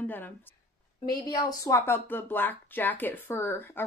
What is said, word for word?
denim. Maybe I'll swap out the black jacket for a